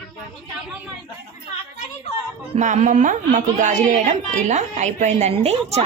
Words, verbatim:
మా అమ్మమ్మ మాకు గాజులు వేయడం ఇలా అయిపోయిందండి.